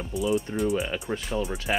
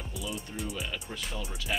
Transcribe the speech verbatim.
blow through a crystal attack.